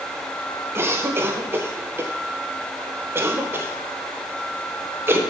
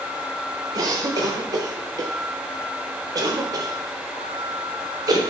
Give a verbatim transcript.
(no speech)